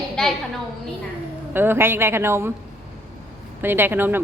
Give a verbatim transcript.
ได้ขนมนี่นะเออแพงอยากได้ขนมเพิ่นอยากได้ขนม